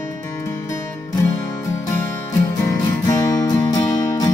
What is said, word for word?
(no speech)